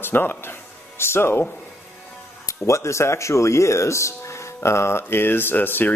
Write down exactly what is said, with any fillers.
it's not. So what this actually is, uh, is a series